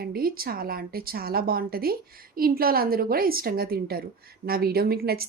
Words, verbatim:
అండి చాలా అంటే చాలా బాగుంటుంది. ఇంట్లో వాళ్ళందరూ కూడా ఇష్టంగా తింటారు. నా వీడియో మీకు నచ్చితే